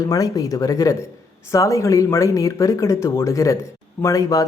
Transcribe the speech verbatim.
மழை பெய்து வருகிறது. சாலைகளில் மழை நீர் பெருக்கெடுத்து ஓடுகிறது. மழை